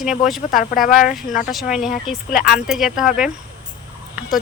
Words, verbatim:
কিনে বসবো, তারপরে আবার নটার সময় নেহাকে স্কুলে আনতে যেতে হবে। তো